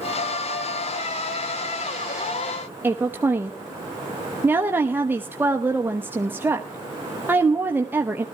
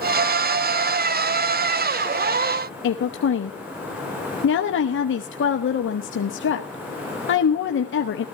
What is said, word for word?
April twentieth. Now that I have these twelve little ones to instruct, I am more than ever